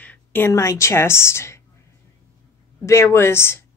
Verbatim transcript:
in my chest, there was